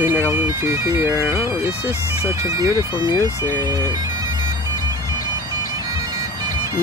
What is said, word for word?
Sinaluchi here. Oh, this is such a beautiful music.